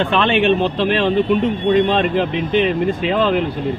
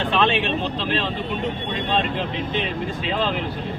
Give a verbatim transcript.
சாலைகள் மொத்தமே வந்து குண்டும் குழியுமா இருக்கு அப்படின்ட்டு மினிஸ்டர் ஏவாவேலு சொல்லியிருக்காரு.